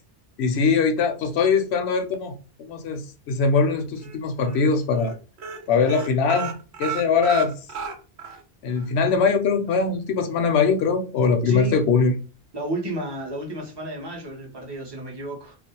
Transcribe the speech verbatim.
Y sí, ahorita pues estoy esperando a ver cómo, cómo se des- desenvuelven estos últimos partidos para, para ver la final. ¿Qué sé? Ahora es el final de mayo, creo, ¿no? La última semana de mayo, creo, o la primera de Sí, julio. la última, la última semana de mayo es el partido, si no me equivoco.